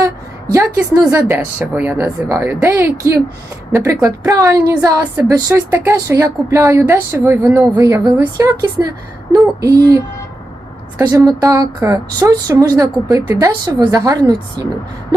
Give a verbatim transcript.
якісно задешево, я називаю. Деякі, наприклад, пральні засоби, щось таке, що я купляю дешево і воно виявилось якісне. Ну і, скажімо так, щось, що можна купити дешево за гарну ціну.